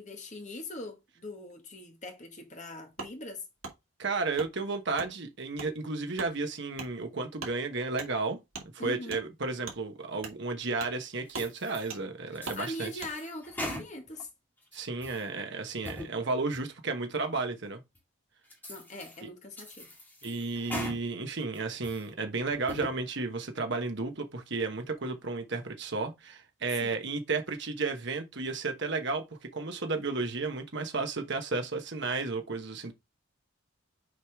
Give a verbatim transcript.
investir nisso do, de intérprete para Libras? Cara, eu tenho vontade, inclusive já vi assim, o quanto ganha, ganha legal. Foi, uhum. é, por exemplo, uma diária assim é quinhentos reais, é, é bastante. A minha diária ontem foi quinhentos. Sim, é, é, assim, é, é um valor justo porque é muito trabalho, entendeu? Não, é, é e, muito cansativo. E, enfim, assim, é bem legal, geralmente você trabalha em dupla porque é muita coisa para um intérprete só. É, e intérprete de evento ia ser até legal porque como eu sou da biologia, é muito mais fácil eu ter acesso a sinais ou coisas assim